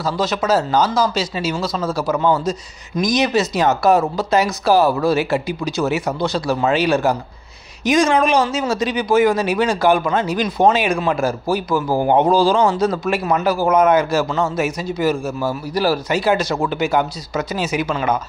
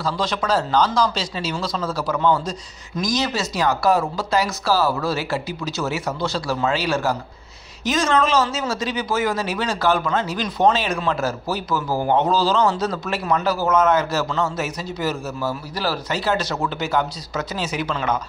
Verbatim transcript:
சந்தோஷப்பட நான் தான் பேசினேன் இவங்க சொன்னதுக்கப்புறமா வந்து நீயே பேசினியா அக்கா ரொம்ப தேங்க்ஸ்க்கா அப்படின்னு ஒரே கட்டி பிடிச்சி ஒரே சந்தோஷத்தில் மழையில் இருக்காங்க. இதுக்கு நடுவில் வந்து இவங்க திருப்பி போய் வந்து நிவினுக்கு கால் பண்ணால் நிவின் ஃபோனே எடுக்க மாட்டுறாரு. போய் இப்போ இப்போ அவ்வளோ தூரம் வந்து இந்த பிள்ளைக்கு மண்டை கோளாறாக இருக்குது அப்படின்னா வந்து தயவு செஞ்சு போய் ஒரு இதில் ஒரு சைக்காட்டிஸ்ட்டை கூட்டு போய் காமிச்சு பிரச்சனையை சரி பண்ணுங்கடா